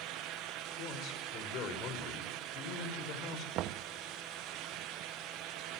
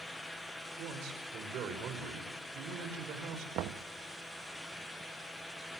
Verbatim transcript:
Once, when very hungry, he went into the house.